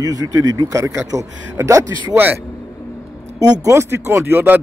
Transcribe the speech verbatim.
use it to do caricature. And that is why Ugo still called the other